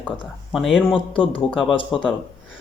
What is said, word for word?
কথা, মানে এর মতো ধোঁকাবাজ প্রতারক